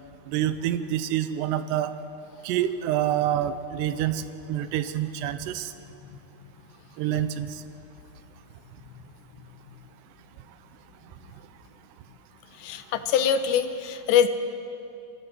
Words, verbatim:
Do you think this is one of the key uh, reasons mutation chances, relations? Absolutely.